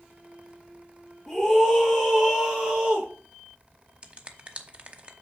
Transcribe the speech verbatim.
(no speech)